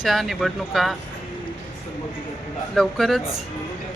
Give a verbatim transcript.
च्या निवडणुका लवकरच